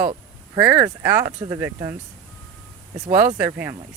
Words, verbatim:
Prayers out to the victims as well as their families.